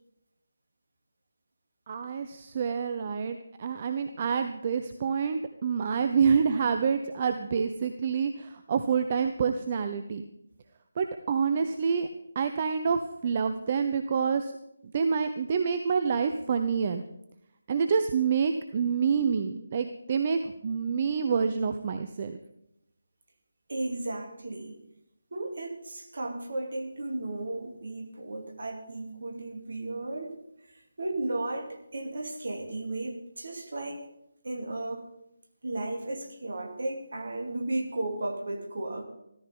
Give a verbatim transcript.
I swear, right? I I mean, at this point, my weird habits are basically a full time personality. But honestly, I kind of love them because they might they make my life funnier, and they just make me me. Like they make me version of myself. Exactly. No, it's comforting to know we both are equally weird. But not in a scary way, just like in a life is chaotic and we cope up with quirk.